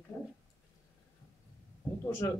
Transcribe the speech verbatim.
Ну, тоже